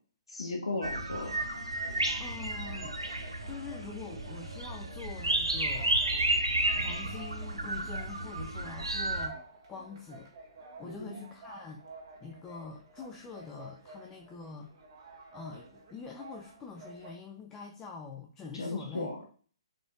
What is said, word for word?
机构来做的。嗯，就是如果我是要做那个黄金微针，或者说要做光子，我就会去看那个注射的他们那个呃医院，他们不能说医院，应该叫诊诊所类。所